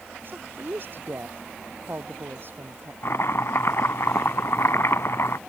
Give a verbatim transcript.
We used to get called the voice from the pet.